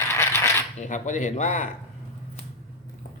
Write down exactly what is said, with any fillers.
นี่ครับก็จะเห็นว่า